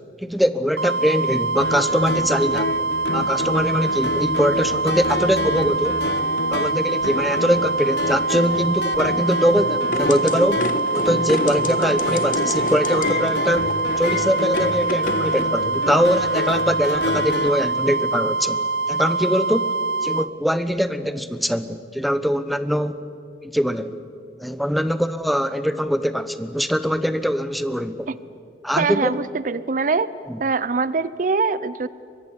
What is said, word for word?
কিন্তু দেখো ওর একটা ব্র্যান্ড ভ্যালু বা কাস্টমারদের চাহিদা বা কাস্টমারের মানে কি ওই প্রোডাক্টটা সম্বন্ধে এতটাই অবগত বা বলতে গেলে কি মানে এতটাই কনফিডেন্স, যার জন্য কিন্তু ওরা কিন্তু ডবল দাম বলতে পারো হয়তো যে কোয়ালিটি আমরা আইফোনে পাচ্ছি সেই কোয়ালিটি হয়তো ওরা একটা চল্লিশ হাজার টাকা দামে একটা আইফোনে পেতে পারতো, তাও ওরা এক লাখ বা দেড় লাখ টাকা দিয়ে কিন্তু ওই আইফোনটাই প্রেফার করছে। তার কারণ কি বলতো যে ওর কোয়ালিটিটা মেনটেন্স করছে আর যেটা হয়তো অন্যান্য কি বলে অন্যান্য কোনো অ্যান্ড্রয়েড ফোন করতে পারছে না। সেটা তোমাকে আমি একটা উদাহরণ হিসেবে বলে দেবো। আর হ্যাঁ হ্যাঁ বুঝতে পেরেছি, মানে আমাদেরকে